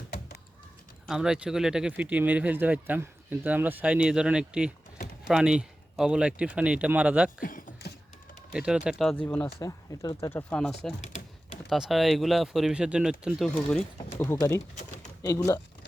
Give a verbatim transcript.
আমরা ইচ্ছে করলে এটাকে ফিটিয়ে মেরে ফেলতে পারতাম, কিন্তু আমরা চাইনি এই ধরনের একটি প্রাণী, অবলা একটি প্রাণী, এটা মারা যাক। এটারও তো একটা জীবন আছে, এটারও তো একটা প্রাণ আছে। তাছাড়া এগুলা পরিবেশের জন্য অত্যন্ত উপকারী উপকারী এগুলা